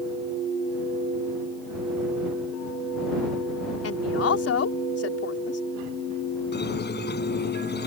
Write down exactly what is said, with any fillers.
And me also, said Porthos.